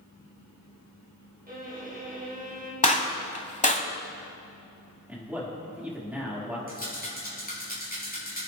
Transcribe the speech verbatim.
And what, even now, while